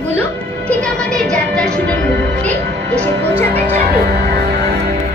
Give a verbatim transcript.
গুলো ঠিক আমাদের যাত্রা শুরুর মুহূর্তে এসে পৌঁছাবে যাবে।